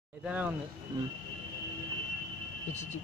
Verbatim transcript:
అయితేనే ఉంది.